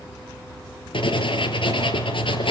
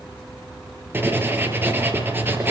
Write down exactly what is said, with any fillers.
(no speech)